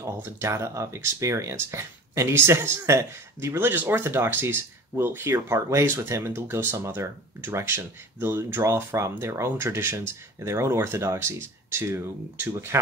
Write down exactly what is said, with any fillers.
all the data of experience. And he says that the religious orthodoxies will here part ways with him, and they'll go some other direction. They'll draw from their own traditions and their own orthodoxies to, to account